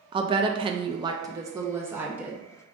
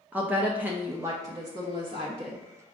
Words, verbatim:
I'll bet a penny you liked it as little as I did.